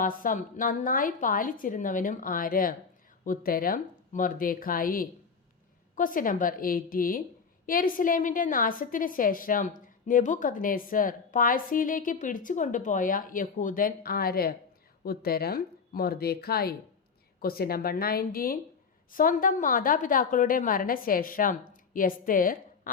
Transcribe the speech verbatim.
വിശ്വാസം നന്നായി പാലിച്ചിരുന്നവനും ആര്? ഉത്തരം മൊർദെഖായി. Question number eighteen. യെരുശലേമിന്റെ നാശത്തിന് ശേഷം നെബൂഖദ്നേസർ പാഴ്സിയിലേക്ക് പിടിച്ചുകൊണ്ടുപോയ യഹൂദൻ ആര്? ഉത്തരം മൊർദെഖായി. Question number nineteen. സ്വന്തം മാതാപിതാക്കളുടെ മരണശേഷം എസ്തേർ